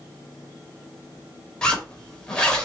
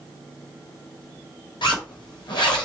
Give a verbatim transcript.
(no speech)